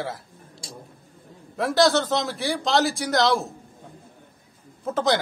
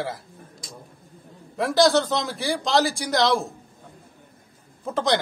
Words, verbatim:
వెంకటేశ్వర స్వామికి పాలిచ్చింది ఆవు పుట్టపైన.